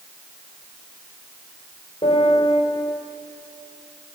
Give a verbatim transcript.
(no speech)